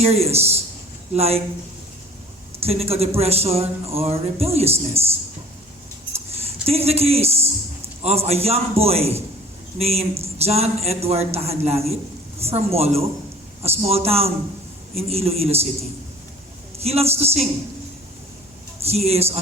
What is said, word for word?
serious, like clinical depression or rebelliousness. Take the case of a young boy named John Edward Tahanlangit from Molo, a small town in Iloilo City. He loves to sing. He is